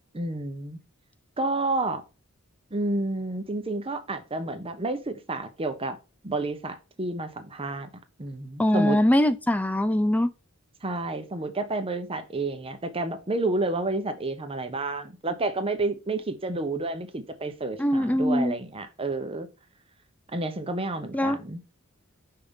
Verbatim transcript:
อืมก็อืมจริงๆก็อาจจะเหมือนแบบไม่ศึกษาเกี่ยวกับบริษัทที่มาสัมภาษณ์อ่ะอืมอ๋อสมมติไม่ศึกษาอะไรอย่างนี้เนาะใช่สมมติแกไปบริษัทเองเนี้ยแต่แกแบบไม่รู้เลยว่าบริษัทเอทำอะไรบ้างแล้วแกก็ไม่ไปไม่คิดจะดูด้วยไม่คิดจะไปเสิร์ชอืมอืมหาด้วยอะไรอย่างเงี้ยเอออันเนี้ยฉันก็ไม่เอาเหมือนแล้วกัน